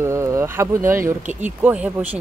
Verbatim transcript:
그 화분을 이렇게 입고 해보신